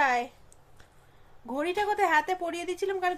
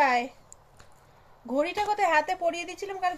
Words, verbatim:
ঘড়িটা কোথায় হাতে পরিয়ে দিয়েছিলাম কাল